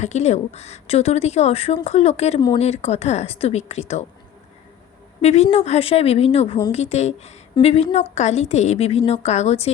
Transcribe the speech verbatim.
থাকিলেও চতুর্দিকে অসংখ্য লোকের মনের কথা স্তূপীকৃত। বিভিন্ন ভাষায়, বিভিন্ন ভঙ্গিতে, বিভিন্ন কালিতে, বিভিন্ন কাগজে